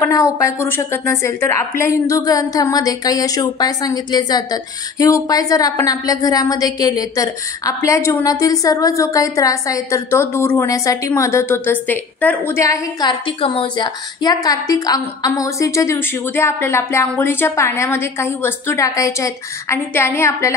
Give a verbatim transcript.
पण हा उपाय करू शकत नसेल तर आपल्या हिंदू ग्रंथामध्ये काही असे उपाय सांगितले जातात. हे उपाय जर आपण आपल्या घरामध्ये केले तर आपल्या जीवनातील सर्व जो काही त्रास आहे तर तो दूर होण्यासाठी मदत होत असते. तर उद्या आहे कार्तिक अमावस्या. या कार्तिक अमावस्येच्या दिवशी उद्या आपल्याला आपल्या आंघोळीच्या पाण्यामध्ये काही वस्तू टाकायच्या आहेत आणि त्याने आपल्याला